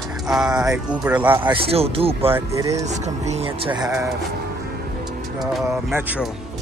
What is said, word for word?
I Ubered a lot. I still do, but it is convenient to have the Metro.